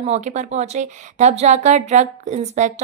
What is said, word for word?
मौके पर पहुंचे, तब जाकर ड्रग इंस्पेक्टर